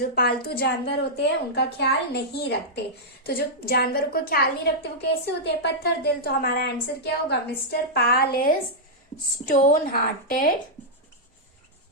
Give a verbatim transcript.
जो पालतू जानवर होते हैं उनका ख्याल नहीं रखते। तो जो जानवरों का ख्याल नहीं रखते वो कैसे होते हैं? पत्थर दिल। तो हमारा आंसर क्या होगा? Mister Pal is stone hearted